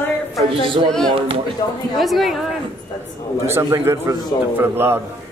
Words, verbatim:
You just want more and more. What's going on? Do something good for the, for the vlog.